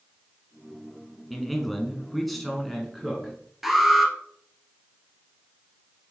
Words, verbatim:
In England, Wheatstone and Cook